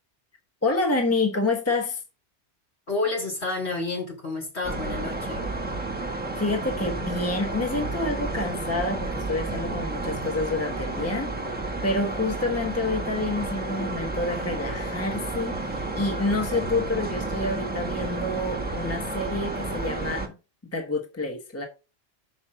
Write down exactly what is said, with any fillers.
Hola Dani, ¿cómo estás? Hola Susana, bien, ¿tú cómo estás? Buenas noches. Fíjate que bien, me siento algo cansada porque estoy haciendo como muchas cosas durante el día, pero justamente ahorita viene siendo un momento de relajarse y no sé tú, pero yo estoy ahorita viendo una serie que se llama The Good Place.